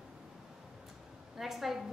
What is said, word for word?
Next five